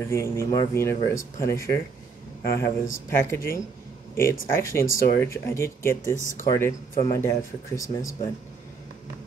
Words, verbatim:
Reviewing the Marvel Universe Punisher. I have his packaging. It's actually in storage. I did get this carded from my dad for Christmas, but